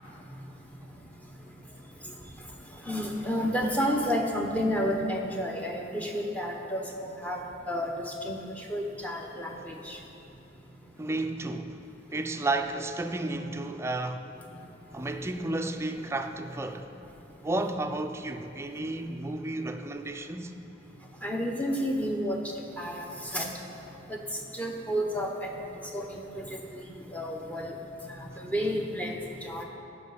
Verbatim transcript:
Mm, uh, that sounds like something I would enjoy. I appreciate characters who have a distinct visual chat language. Me too. It's like stepping into a, a meticulously crafted world. What about you? Any movie recommendations? I recently rewatched Parasite, but still holds up and it's so incredibly uh, well. Uh, the way it blends genre